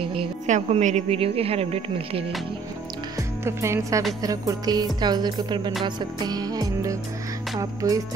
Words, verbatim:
से आपको मेरी वीडियो की हर अपडेट मिलती रहेगी। तो फ्रेंड्स, आप इस तरह कुर्ती ट्राउज़र के ऊपर बनवा सकते हैं एंड आप इस